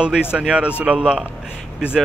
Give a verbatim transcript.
Aldıysan ya Resulallah bize